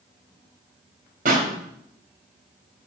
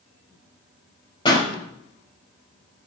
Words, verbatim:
(no speech)